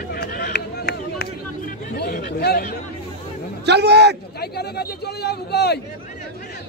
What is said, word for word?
चल वो चले जाओ